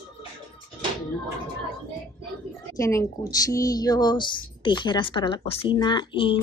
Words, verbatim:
Tienen cuchillos, tijeras para la cocina en